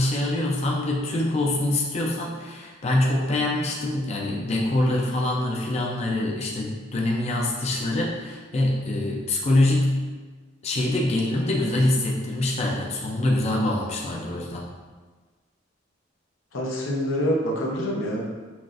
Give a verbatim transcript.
başarıyorsan ve Türk olsun istiyorsan ben çok beğenmiştim. Yani dekorları falanları filanları, işte dönemi yansıtışları ve e, psikolojik şeyde gerilim de güzel hissettirmişler. Yani sonunda güzel bağlamışlardı o yüzden. Tarz filmlere bakabilirim ya.